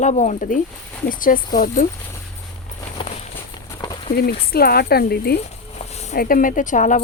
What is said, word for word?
చాలా బాగుంటుంది, మిస్ చేసుకోవద్దు. ఇది మిక్స్ లాట్ అండి. ఇది ఐటమ్ అయితే చాలా